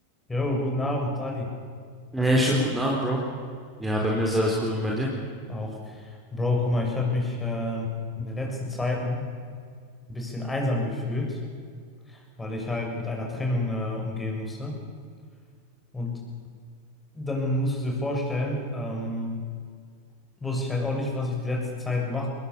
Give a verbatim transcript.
Jo, guten Abend, Ali. Hey, schönen guten Abend, Bro. Ja, bei mir ist alles gut und bei dir? Auch. Bro, guck mal, ich habe mich äh, in den letzten Zeiten ein bisschen einsam gefühlt, weil ich halt mit einer Trennung äh, umgehen musste. Und dann musst du dir vorstellen, ähm, wusste ich halt auch nicht, was ich die letzte Zeit mache.